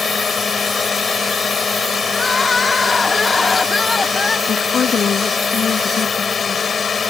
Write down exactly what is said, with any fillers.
Before the music,